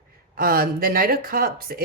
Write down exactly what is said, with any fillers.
Um, the Knight of Cups